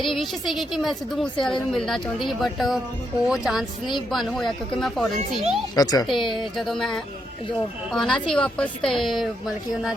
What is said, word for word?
मेरी wish see कि मैं सिद्धू मूसेवाले ਨੂੰ ਮਿਲਣਾ ਚਾਹੁੰਦੀ ਸੀ ਬਟ ਉਹ ਚਾਂਸ ਨਹੀਂ ਬਣ ਹੋਇਆ ਕਿਉਂਕਿ ਮੈਂ ਫੋਰਨ ਸੀ। ਅੱਛਾ ਤੇ ਜਦੋਂ ਮੈਂ ਜੋ ਆਣਾ ਸੀ ਵਾਪਸ ਤੇ ਮਤਲਬ ਕਿ ਉਹਨਾਂ